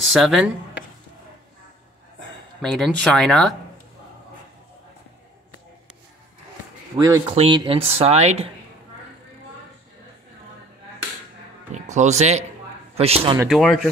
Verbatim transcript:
seven, made in China. Really clean inside. You close it, push it on the door. Just